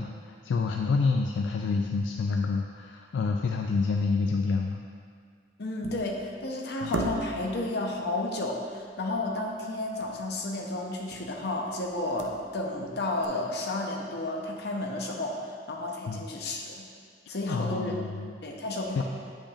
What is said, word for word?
就很多年以前它就已经是那个呃非常顶尖的一个酒店了。嗯，对，但是它好像排队要好久，然后我当天早上十点钟去取的号，结果等到了十二点多，它开门的时候，然后才进去吃的，所以好多人，哦，对，太受不了。对，